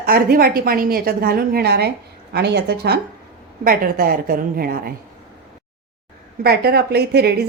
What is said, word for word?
अर्धी वाटी पाणी मी याच्यात घालून घेणार आहे आणि याचं छान बॅटर तयार करून घेणार आहे. बॅटर आपलं इथे रेडी